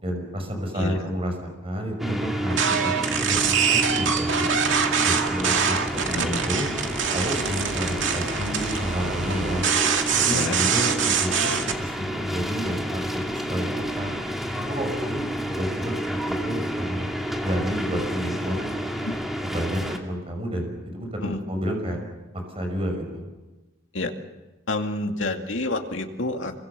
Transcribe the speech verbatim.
Dan rasa bersalah Iya. yang kamu rasakan itu memang harus diidentifikasi dan didiagnosis terlebih dahulu, lalu diklarifikasi hal-hal ini ya. Jadi nggak adanya keputusan seperti itu jadi yang harus itu sebagai apa, kok tiba-tiba seperti itu dan berani buat mention banyak ke teman kamu dan itu pun kan Mhm. kamu bilang kayak maksa juga gitu. Iya, mmm, jadi waktu itu ak